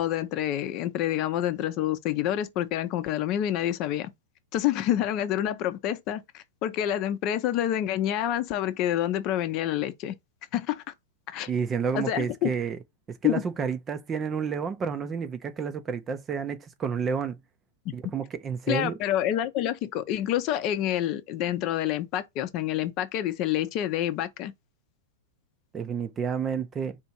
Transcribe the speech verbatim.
de entre, entre, digamos, entre sus seguidores porque eran como que de lo mismo y nadie sabía. Entonces empezaron a hacer una protesta porque las empresas les engañaban sobre que de dónde provenía la leche. Y diciendo O como sea, que es que es que las azucaritas tienen un león, pero no significa que las azucaritas sean hechas con un león. Y yo como que, ¿en claro, serio? pero es algo lógico. Incluso en el, dentro del empaque, o sea, en el empaque dice leche de vaca. Definitivamente